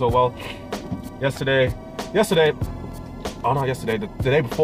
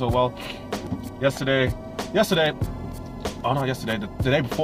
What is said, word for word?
So, well, yesterday, yesterday, oh no, yesterday, the, the day before,